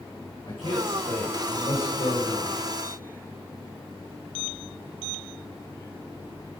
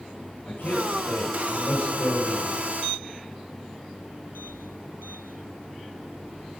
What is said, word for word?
I can't stay unless they're